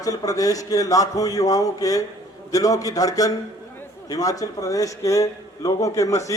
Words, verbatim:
हिमाचल प्रदेश के लाखों युवाओं के दिलों की धड़कन, हिमाचल प्रदेश के लोगों के मसीह